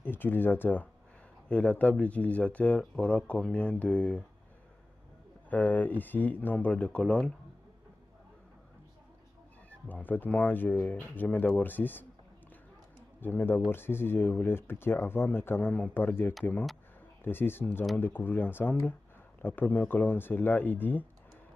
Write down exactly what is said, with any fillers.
utilisateur. Et la table utilisateur aura combien de euh, ici nombre de colonnes. Bon, en fait moi je, je mets d'abord six. Je mets d'abord six, je voulais expliquer avant, mais quand même on part directement. Les six nous allons découvrir ensemble. La première colonne c'est l'I D.